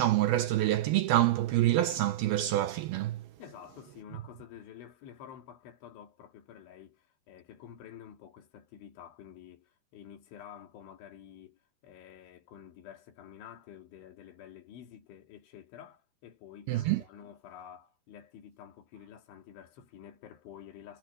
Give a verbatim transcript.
il resto delle attività un po' più rilassanti verso la fine. Esatto, sì, una cosa del genere. Le farò un pacchetto ad hoc proprio per lei, eh, che comprende un po' queste attività, quindi inizierà un po' magari eh, con diverse camminate, de- delle belle visite, eccetera, e poi piano Mhm. piano farà le attività un po' più rilassanti verso fine per poi rilassarsi